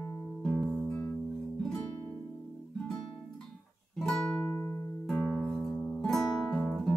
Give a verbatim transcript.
(no speech)